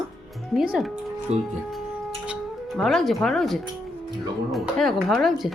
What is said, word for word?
নিয়েছো? চলছে। ভালো লাগছে ভালো লাগছে হ্যাঁ দেখো ভালো লাগছে।